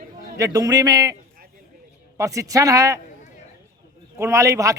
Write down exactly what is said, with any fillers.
जो डुमरी में प्रशिक्षण है कुंडवाली विभाग